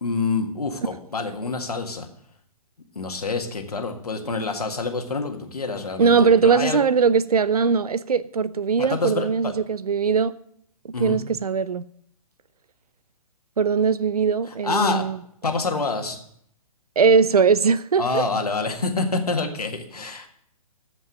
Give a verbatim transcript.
Mm, uf, con- vale, con una salsa. No sé, es que claro, puedes poner la salsa, le puedes poner lo que tú quieras No, realmente. pero tú Pero vas a hay saber algo. de lo que estoy hablando. Es que por tu vida, por Patatas donde me has dicho que has verdes. vivido, tienes que saberlo. Por dónde has vivido en... Ah, papas arrugadas. Eso es. Ah, vale, vale. Ok.